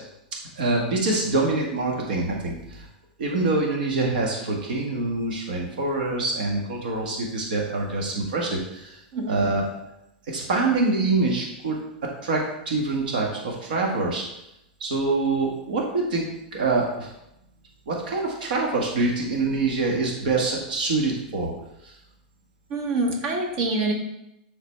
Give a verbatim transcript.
Uh, beaches dominate marketing, I think. Even though Indonesia has volcanoes, rainforests, and cultural cities that are just impressive, Mhm. uh, expanding the image could attract different types of travelers. So, what do you think? Uh, what kind of travelers do you think Indonesia is best suited for? Hmm, I think Indonesia